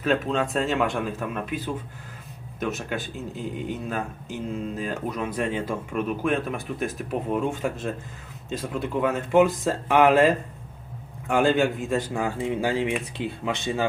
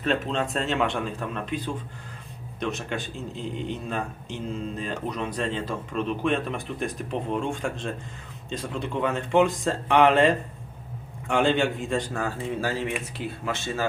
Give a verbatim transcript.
sklepu na C, nie ma żadnych tam napisów. To już jakaś in, inna, inne urządzenie to produkuje, natomiast tutaj jest typowo R U W, także jest to produkowane w Polsce, ale, ale jak widać na, na niemieckich maszynach